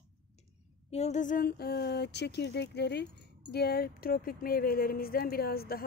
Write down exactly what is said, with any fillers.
Yıldızın e, çekirdekleri diğer tropik meyvelerimizden biraz daha